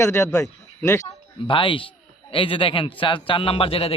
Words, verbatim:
রিয়াদ ভাই নেক্সট ভাই এই যে দেখেন চার নাম্বার যেটা